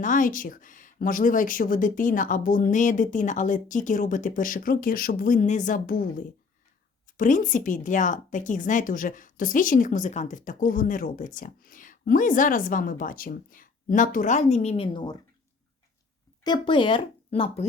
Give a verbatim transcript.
починаючих, можливо, якщо ви дитина або не дитина, але тільки робите перші кроки, щоб ви не забули. В принципі, для таких, знаєте, вже досвідчених музикантів такого не робиться. Ми зараз з вами бачимо натуральний мі мінор. Тепер напишемо